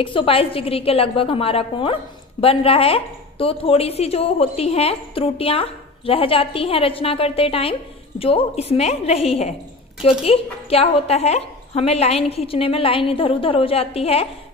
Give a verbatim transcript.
एक सौ बाईस डिग्री के लगभग हमारा कोण बन रहा है। तो थोड़ी सी जो होती हैं त्रुटियां रह जाती हैं रचना करते टाइम, जो इसमें रही है, क्योंकि क्या होता है हमें लाइन खींचने में लाइन इधर उधर हो जाती है,